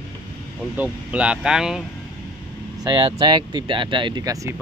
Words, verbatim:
Untuk belakang saya cek tidak ada indikasi